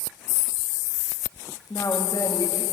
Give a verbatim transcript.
Now and then we